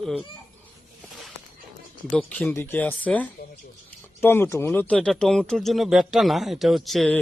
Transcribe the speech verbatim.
দক্ষিণ দিকে আছে টমেটো। মূলত এটা টমেটোর জন্য ব্যাটটা না, এটা হচ্ছে